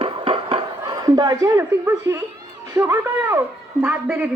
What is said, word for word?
দরজায় রফিক বসে সবর করো, ভাত বেড়ে